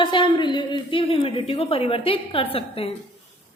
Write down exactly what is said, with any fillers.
से हम relative humidity को परिवर्तित कर सकते हैं।